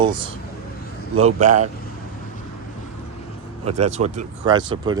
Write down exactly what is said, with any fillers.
low back, but that's what the Chrysler put in.